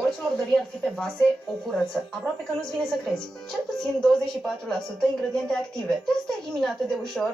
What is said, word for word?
Orice murdărie ar fi pe vase, o curăță. Aproape că nu-ți vine să crezi. Cel puțin douăzeci și patru la sută ingrediente active. Testa eliminată de ușor.